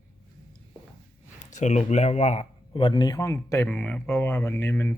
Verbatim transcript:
สรุปแล้วว่าวันนี้ห้องเต็มเพราะว่าวันนี้มัน